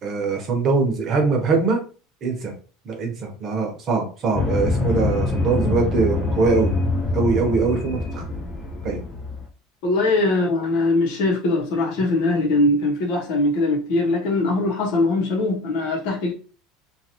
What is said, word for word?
آه صن داونز هجمه بهجمه، انسى. لا انسى، لا لا صعب صعب. آه اسمه إيه ده؟ صن داونز بجد قويه قوي قوي قوي قوي، فوق ما تتخيل. والله آه، انا مش شايف كده بصراحه، شايف ان الاهلي كان كان في ايده احسن من كده بكتير، لكن اهو اللي حصل وهم شالوه، انا ارتحت.